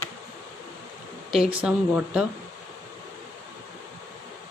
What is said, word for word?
Take some water.